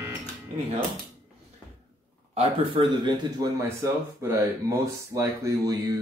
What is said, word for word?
Anyhow, I prefer the vintage one myself, but I most likely will use